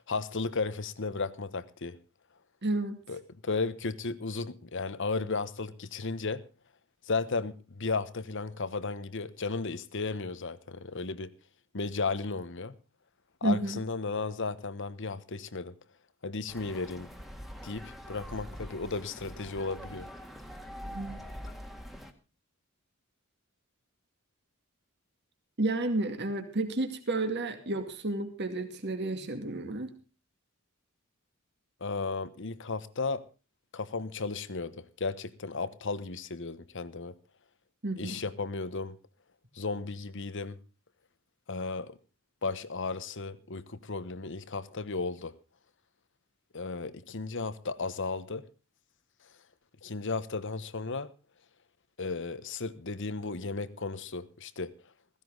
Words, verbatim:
Hastalık arifesinde bırakma taktiği. Evet. Bö- Böyle bir kötü uzun yani ağır bir hastalık geçirince zaten bir hafta falan kafadan gidiyor. Canın da isteyemiyor zaten. Yani öyle bir mecalin olmuyor. Hı hı. Arkasından da lan zaten ben bir hafta içmedim. Hadi içmeyi vereyim deyip bırakmak tabii o da bir strateji olabiliyor. Yani evet. Peki hiç böyle yoksunluk belirtileri yaşadın mı? Aa, ilk hafta kafam çalışmıyordu. Gerçekten aptal gibi hissediyordum kendimi. Hı hı. İş yapamıyordum. Zombi gibiydim. Ee, Baş ağrısı, uyku problemi ilk hafta bir oldu. Ee, ikinci hafta azaldı. İkinci haftadan sonra e, sır dediğim bu yemek konusu işte